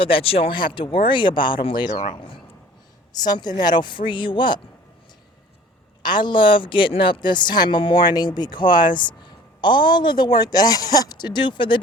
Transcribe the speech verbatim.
so that you don't have to worry about them later on. Something that'll free you up. I love getting up this time of morning because all of the work that I have to do for the day